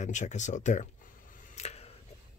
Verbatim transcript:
and check us out there.